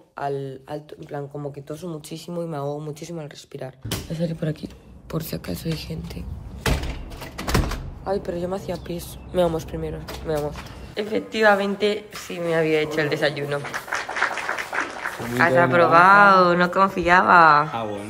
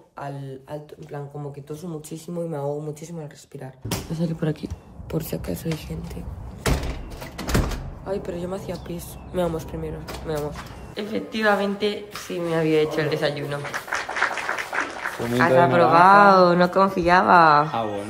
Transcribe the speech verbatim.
al alto, en plan, como que toso muchísimo y me ahogo muchísimo al respirar. Voy a salir por aquí, por si acaso hay gente. Ay, pero yo me hacía pis. Me vamos primero, me vamos. Efectivamente, sí me había hecho el desayuno. Has aprobado, no confiaba. Ah, bueno.